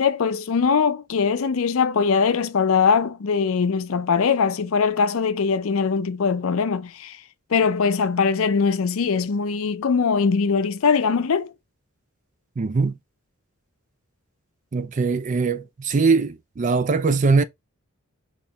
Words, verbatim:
pues uno quiere sentirse apoyada y respaldada de nuestra pareja, si fuera el caso de que ella tiene algún tipo de problema. Pero pues al parecer no es así, es muy como individualista, digámosle. Ujú. Ok, eh, sí, la otra cuestión es